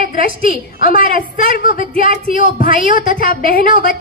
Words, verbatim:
દ્રષ્ટિ અમારા સર્વ વિદ્યાર્થીઓ ભાઈઓ તથા બહેનો